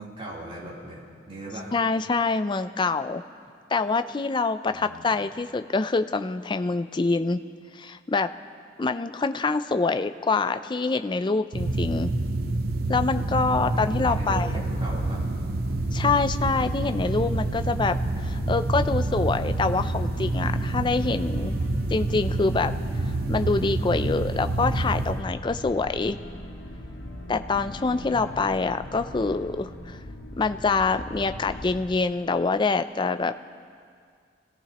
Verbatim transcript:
เมืองเก่าอะไรแบบเนี้ยนี้หรือเปล่าใช่ๆเมืองเก่าแต่ว่าที่เราประทับใจที่สุดก็คือกำแพงเมืองจีนแบบมันค่อนข้างสวยกว่าที่เห็นในรูปจริงๆแล้วมันก็ตอนที่เราไป ในรูปมันเก่ากว่าใช่ๆที่เห็นในรูปมันก็จะแบบเออก็ดูสวยแต่ว่าของจริงอะถ้าได้เห็นจริงๆคือแบบมันดูดีกว่าเยอะแล้วก็ถ่ายตรงไหนก็สวยแต่ตอนช่วงที่เราไปอะก็คือมันจะมีอากาศเย็นๆแต่ว่าแดดจะแบบ